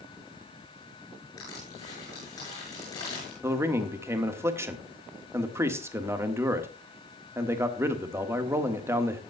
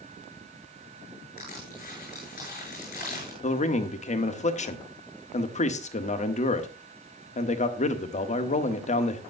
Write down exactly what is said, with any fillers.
The ringing became an affliction, and the priests could not endure it, and they got rid of the bell by rolling it down the